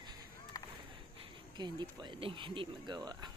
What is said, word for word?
Kaya hindi pwedeng hindi magawa.